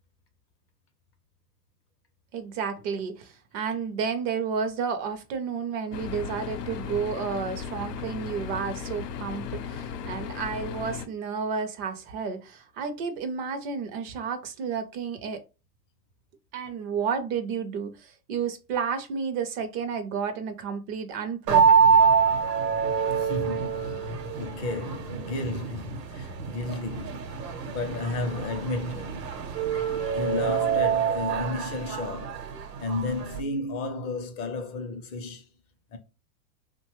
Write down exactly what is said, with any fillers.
Exactly. And then there was the afternoon when we decided to go uh, snorkeling. You were so pumped, and I was nervous as hell. I keep imagining a sharks looking at. And what did you do? You splashed me the second I got in a complete unprepared. Okay, guilty, guilty. But I have to admit, you laughed at uh, initial shock, and then seeing all those colorful fish and